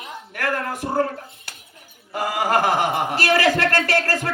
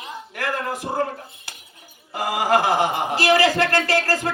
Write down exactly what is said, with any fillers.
లేదన్నా సుర్రమంట give respect and take respect